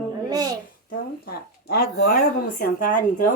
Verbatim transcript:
Amém. Então tá. Agora vamos sentar, então.